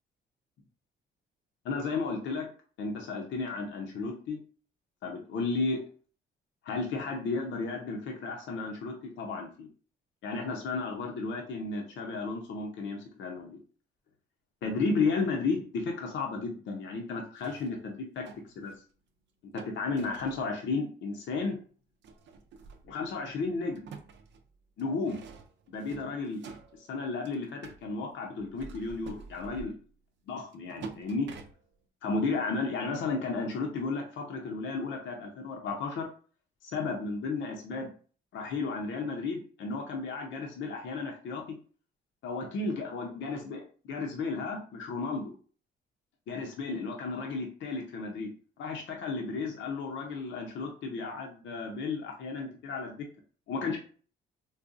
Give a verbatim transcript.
انا زي ما قلت لك، انت سالتني عن انشيلوتي، فبتقول لي هل في حد يقدر يقدم فكره احسن من انشيلوتي؟ طبعا في. يعني احنا سمعنا اخبار دلوقتي ان تشابي الونسو ممكن يمسك ريال مدريد. تدريب ريال مدريد دي فكره صعبه جدا، يعني انت ما تتخيلش ان التدريب تاكتكس بس، انت بتتعامل مع خمسة وعشرين انسان و25 نجم، نجوم. مبابي ده راجل السنه اللي قبل اللي فاتت كان موقع ب ثلاثمائة مليون يورو، يعني راجل ضخم يعني، فاهمني؟ فمدير اعمال، يعني مثلا كان انشيلوتي بيقول لك فتره الولايه الاولى بتاعت ألفين وأربعتاشر سبب من ضمن اسباب رحيله عن ريال مدريد ان هو كان بيقعد جاريث بيل احيانا احتياطي. فوكيل جا- جاريث بيل، جاريث بيل ها مش رونالدو، جاريث بيل اللي هو كان الراجل الثالث في مدريد، راح اشتكى لبريز، قال له الراجل انشيلوتي بيقعد بيل احيانا كتير على الدكه، وما كانش